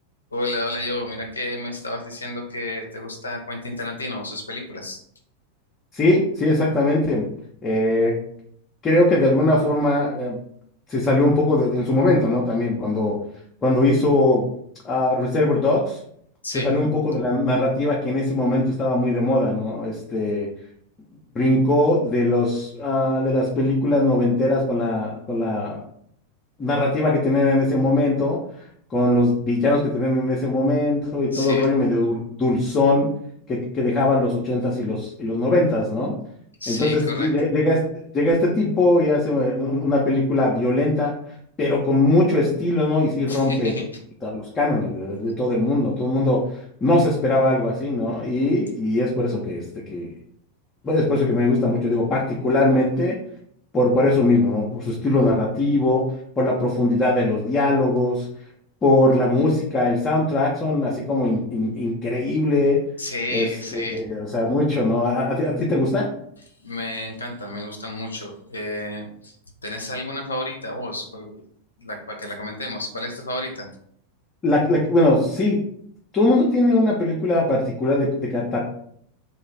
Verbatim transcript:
Hola, Diego, mira que me estabas diciendo que te gusta Quentin Tarantino, sus películas. Sí, sí, exactamente. Eh, Creo que de alguna forma eh, se salió un poco de- en su momento, ¿no? También cuando, cuando hizo ah, Reservoir Dogs, se salió Sí, un poco de la narrativa que en ese momento estaba muy de moda, ¿no? Este, brincó de los, ah, de las películas noventeras con la, con la narrativa que tenían en ese momento, con los villanos que tenían en ese momento y todo el rollo sí, medio dul- dulzón que, que dejaban los ochentas y los, y los noventas, ¿no? sí, Entonces correcto. lle- llega, este- llega este tipo y hace un- una película violenta, pero con mucho estilo, ¿no? Y sí rompe todos los cánones de, de todo el mundo. Todo el mundo no se esperaba algo así, ¿no? Y, y es por eso que, este, que, bueno, es por eso que me gusta mucho, digo, particularmente por, por eso mismo, ¿no? Por su estilo narrativo, por la profundidad de los diálogos, por la música, el soundtrack, son así como in- in- increíble, Sí, este, sí, o sea, mucho, ¿no? ¿A, a ti a ti te gusta? me encanta, me gusta mucho. Eh, ¿tenés alguna favorita vos? Cual- la- para que la comentemos. ¿Cuál es tu favorita? La, la- bueno, sí, todo el mundo tiene una película particular de, de,